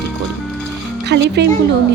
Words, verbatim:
করি। খালি ফ্রেমগুলো